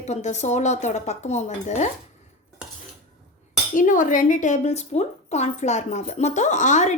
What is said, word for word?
இப்போ இந்த சோளத்தோட பக்குவம் வந்து இன்னும் ஒரு ரெண்டு டேபிள் ஸ்பூன் கார்ன்ஃப்ளவர் மாவு, மொத்தம் ஆறு